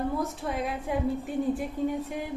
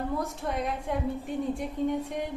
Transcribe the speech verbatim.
almost হয়ে গেছে আর মিত্তি নিজে কিনেছে